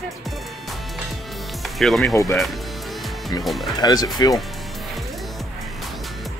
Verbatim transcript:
Here, let me hold that. Let me hold that. How does it feel?